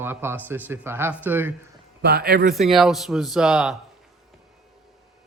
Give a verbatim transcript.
bypass this if I have to. But everything else was uh,